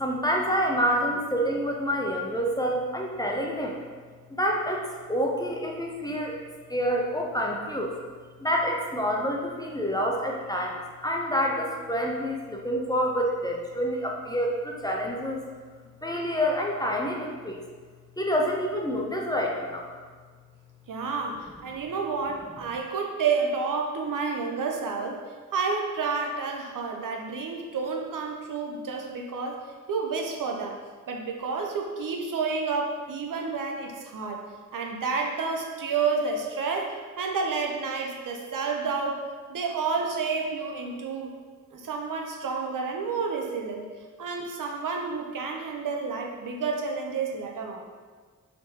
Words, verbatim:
Sometimes I imagine sitting with my younger self and telling him that it's okay if we feel scared or confused, that it's normal to feel lost at times, and that the strength he's looking for will eventually appear through challenges, failure, and tiny victories. He doesn't even notice right now. Yeah, and you know what? I could ta- talk to my younger self. I would try tell her that dreams don't come true just because you wish for them, but because you keep showing up even when it's hard. And that the tears, the stress, and the late nights, the self doubt, they all shape you into someone stronger and more resilient, and someone who can handle life bigger challenges later on.